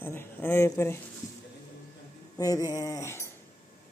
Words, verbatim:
Espere, espere. Espere.